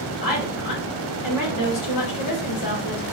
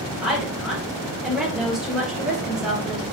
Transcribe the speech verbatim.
I did not, and Wrent knows too much to risk himself into